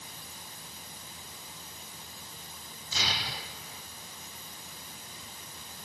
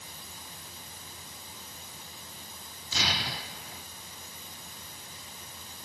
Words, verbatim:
(no speech)